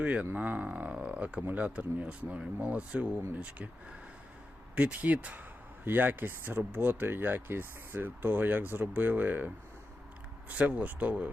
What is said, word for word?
На акумуляторній основі. Молодці, умнічки. Підхід, якість роботи, якість того, як зробили, все влаштовує.